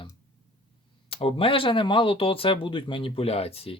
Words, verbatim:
Обмежене, мало того, це будуть маніпуляції.